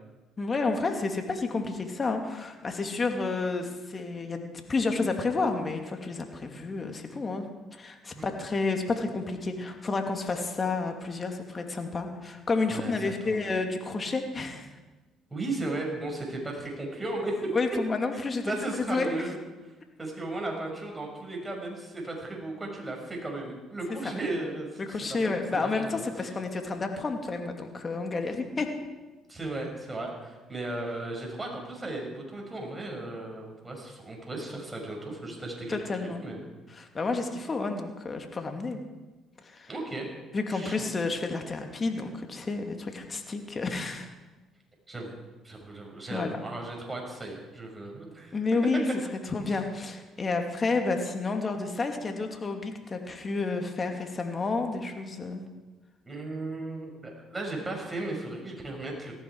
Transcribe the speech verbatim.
Ouais, en vrai, c'est c'est pas si compliqué que ça, hein. Bah, c'est sûr, heu, c'est il y a t plusieurs choses à prévoir, mais une fois que tu les as prévues, heu, c'est bon, hein. C'est pas très c'est pas très compliqué. Faudra qu'on se fasse ça à plusieurs, ça pourrait être sympa. Comme une fois, on Ouais, avait fait, exactement. heu, du crochet. Oui, c'est vrai. Bon, c'était pas très concluant, mais Oui, pour moi non plus, j'étais ça, ce très sera douée. mieux. Parce qu'au moins, la peinture, dans tous les cas, même si c'est pas très beau, quoi, tu l'as fait quand même. Le C'est ça. crochet, euh, Le c'est la crochet, ouais. partie Bah, en même temps, c'est différente. parce qu'on était en train d'apprendre, toi et moi, donc heu, on galérait. C'est vrai, c'est vrai. Mais euh, j'ai trop hâte. En plus, ça, il y a des boutons et tout. En vrai, euh, on pourrait se, on pourrait se faire ça bientôt. Faut juste acheter quelque chose, Totalement. mais. Bah, moi, j'ai ce qu'il faut, hein, donc heu, je peux ramener. Ok. Vu qu'en plus, heu, je fais de l'art-thérapie, donc tu sais, des trucs artistiques, J'avoue, j'avoue, j'avoue. J'ai voilà. ah, j'ai trop hâte, ça y est. Je veux. Mais oui, ce serait trop bien. Et après, bah, sinon, en dehors de ça, est-ce qu'il y a d'autres hobbies que tu as pu euh, faire récemment, des choses... euh, Hum, bah, là, j'ai pas fait, mais il faudrait que je m'y remette.